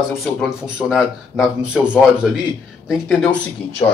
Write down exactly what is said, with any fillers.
fazer o seu drone funcionar na, nos seus olhos ali, tem que entender o seguinte, ó.